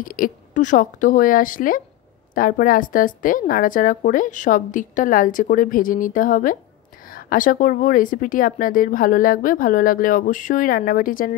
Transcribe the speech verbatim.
একটু শক্ত হয়ে আসলে তারপরে আস্তে আস্তে নাড়াচাড়া করে সব দিকটা লালচে করে ভেজে নিতে হবে। আশা করব রেসিপিটি আপনাদের ভালো লাগবে। ভালো লাগলে অবশ্যই রান্নাবাটি চ্যানেল